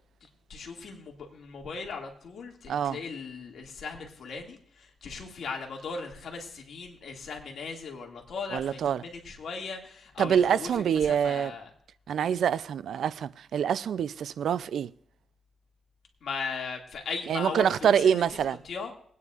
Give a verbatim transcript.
تشوفي الموب... الموبايل على طول اه تلاقي ال- السهم الفلاني، تشوفي على مدار الخمس سنين السهم نازل ولا طالع ولا طالع. فيطمنك شوية، او طب الاسهم يخوفك بي مثلا. ف انا عايزه افهم افهم الاسهم بيستثمروها في ايه؟ ما في اي، يعني ما ممكن هو اختار ايه الفلوس اللي انت مثلا؟ بتحطيها